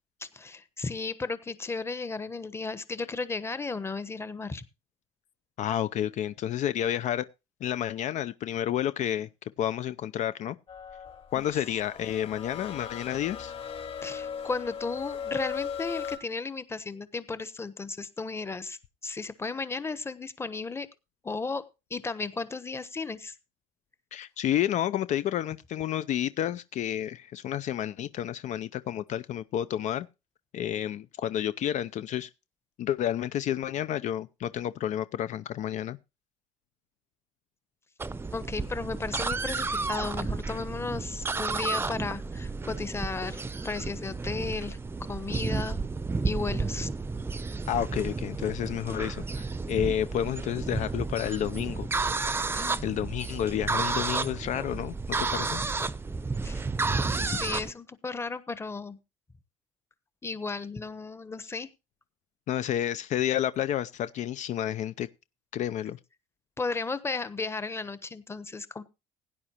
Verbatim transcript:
Sí, pero qué chévere llegar en el día. Es que yo quiero llegar y de una vez ir al mar. Ah, ok, ok. Entonces sería viajar en la mañana, el primer vuelo que, que podamos encontrar, ¿no? ¿Cuándo sería? Eh, ¿mañana? ¿Mañana diez? Cuando tú realmente el que tiene limitación de tiempo eres tú, entonces tú me dirás, si se puede mañana estoy disponible o y también cuántos días tienes. Sí, no, como te digo, realmente tengo unos días que es una semanita, una semanita como tal que me puedo tomar em, cuando yo quiera. Entonces, realmente si es mañana, yo no tengo problema para arrancar mañana. Ok, pero me parece muy precipitado. Mejor tomémonos un día para cotizar precios de hotel, comida y vuelos. Ah, ok, ok, entonces es mejor eso. Eh, podemos entonces dejarlo para el domingo. El domingo, el viajar un domingo es raro, ¿no? ¿No te parece? Sí, es un poco raro, pero igual no, no sé. No, ese, ese día la playa va a estar llenísima de gente, créemelo. Podríamos via- viajar en la noche, entonces, ¿cómo?